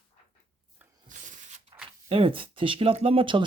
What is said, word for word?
Evet, teşkilatlama çalışmaları